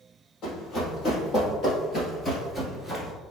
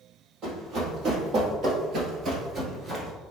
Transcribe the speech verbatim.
(no speech)